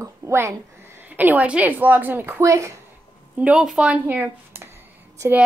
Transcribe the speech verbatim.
when. Anyway, today's vlog is going to be quick. No fun here today.